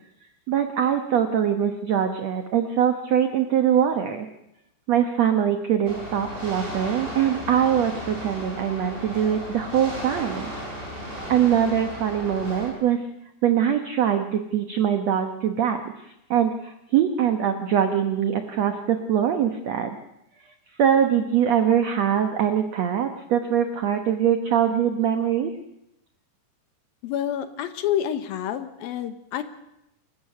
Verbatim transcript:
But I totally misjudged it and fell straight into the water. My family couldn't stop laughing, and I was pretending I meant to do it the whole time. Another funny moment was when I tried to teach my dog to dance, and he ended up dragging me across the floor instead. So, did you ever have any pets that were part of your childhood memories? Well, actually, I have, and I